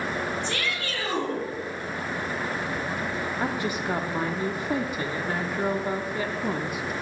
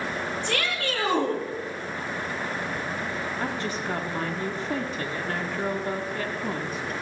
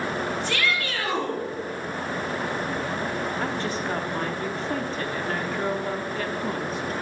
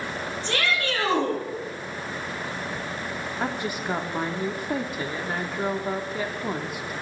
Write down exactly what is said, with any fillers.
Damn you! I've just got my new Phaeton and I drove up at once.